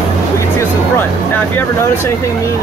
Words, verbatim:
We can see us in front. Now, if you ever notice anything me